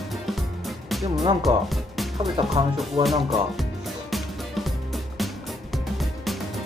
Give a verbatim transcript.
でもなんか食べた感触はなんか